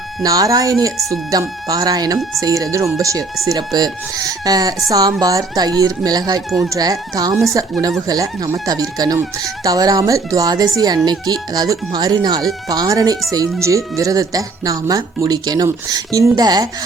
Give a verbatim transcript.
நாராயண சுக்தம் பாராயணம் செய்கிறது ரொம்ப சிறப்பு. சாம்பார், தயிர், மிளகாய் போன்ற தாமச உணவுகளை நம்ம தவிர்க்கணும். தவறாமல் துவாதசி அன்னைக்கு, அதாவது மறுநாள் பாரணை செஞ்சு விரதத்தை நாம் முடிக்கணும். இந்த